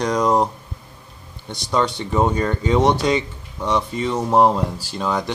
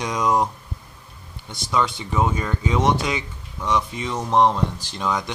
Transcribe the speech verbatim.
until it starts to go here. It will take a few moments. You know, at this